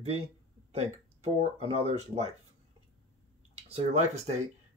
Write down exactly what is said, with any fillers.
V, think for another's life. So your life estate